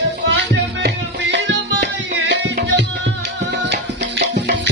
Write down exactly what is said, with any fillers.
(no speech)